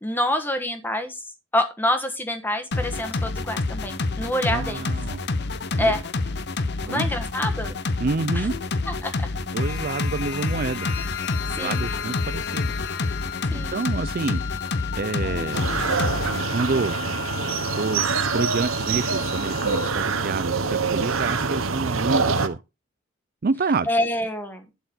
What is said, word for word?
nós orientais, ó, nós ocidentais parecendo todos iguais também, no olhar deles. É. Não é engraçado? Uhum. Dois lados da mesma moeda. Sim. Lados muito parecidos. Então, assim, é, quando os comediantes negros americanos fazem piadas sobre a polícia, acham que eles são muito... Não tá errado. É.